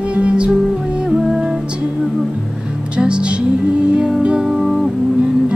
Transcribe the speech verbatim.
we were two, just she alone.